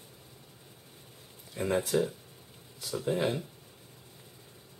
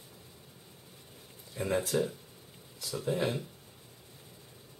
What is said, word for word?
And that's it. So then